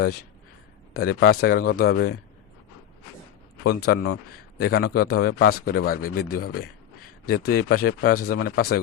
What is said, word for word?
তাহলে পাঁচ এগারো কত হবে পঞ্চান্ন, এখানেও কত হবে পাঁচ করে বাড়বে বৃদ্ধি হবে, যেহেতু এই পাশে পাঁচ আছে মানে পাঁচ